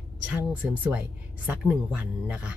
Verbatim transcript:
ช่างเสริมสวยสักหนึ่งวันนะคะ